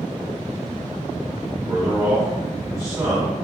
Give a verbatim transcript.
Further off, the sun